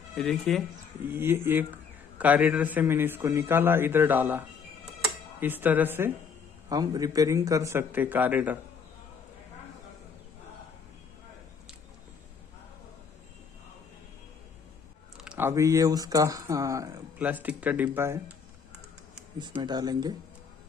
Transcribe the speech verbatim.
ये देखिए, ये एक कैरियर से मैंने इसको निकाला, इधर डाला। इस तरह से हम रिपेयरिंग कर सकते कैरियर। अभी ये उसका प्लास्टिक का डिब्बा है, इसमें डालेंगे।